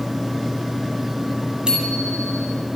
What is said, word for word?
(no speech)